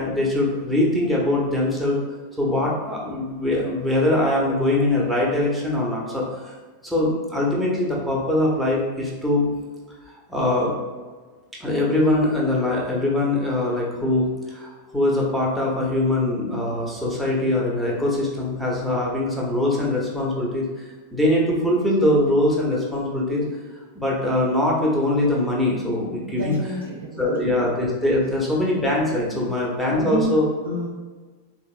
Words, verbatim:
they should rethink about themselves. So what, uh, whether I am going in a right direction or not. So, so ultimately the purpose of life is to uh, everyone and the li- everyone uh, like who who is a part of a human uh, society or an ecosystem has uh, having some roles and responsibilities. They need to fulfill those roles and responsibilities, but uh, not with only the money. So we giving, Definitely, so definitely. yeah, there's, there, there's so many banks, right? So my banks Mm-hmm. also Mm.